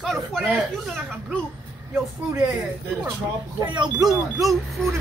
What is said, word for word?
Call the fruit ass, you look like a blue, your fruit ass. They, they the tropical. Hey, yo, blue, blue, fruity